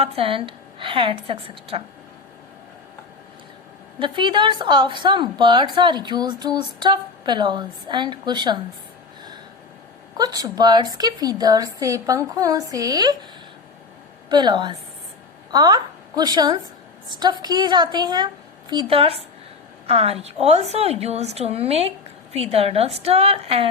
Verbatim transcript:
and hats, et cetera. The feathers of some birds are used to stuff pillows and cushions. कुछ birds के feathers से, पंखों से pillows और cushions stuff किए जाते हैं. Feathers are also used to make feather duster and